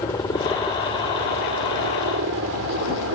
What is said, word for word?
(no speech)